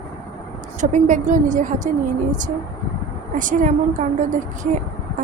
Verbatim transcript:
Shopping ব্যাগগুলো নিজের হাতে নিয়ে নিয়েছে। অ্যাশের এমন কাণ্ড দেখে